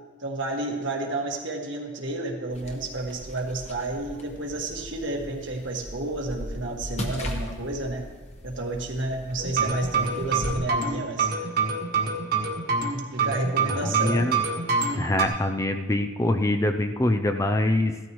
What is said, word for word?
Então vale, vale dar uma espiadinha no trailer, pelo menos, pra ver se tu vai gostar e depois assistir, de repente, aí com a esposa, no final de semana, alguma coisa, né? A tua rotina, não sei se é mais tranquila assim, né, a minha, mas fica a recomendação. A minha, a minha é bem corrida, bem corrida, mas